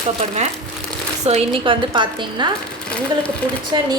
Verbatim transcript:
விருப்பப்படுவேன். So இன்றைக்கி வந்து பார்த்திங்கன்னா உங்களுக்கு பிடிச்ச நீ